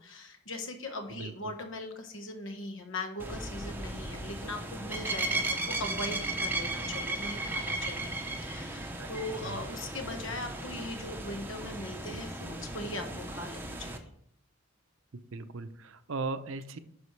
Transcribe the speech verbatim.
जैसे कि अभी बिल्कुल। वाटरमेलन का सीज़न नहीं है, मैंगो का सीज़न नहीं है, लेकिन आपको मिल जाएगा तो आपको अवॉइड ही कर देना चाहिए, नहीं खाना चाहिए। तो अ, उसके बजाय आपको ये जो विंटर में मिलते हैं फ्रूट्स वही आपको खा लेने चाहिए। बिल्कुल। अ, ऐसे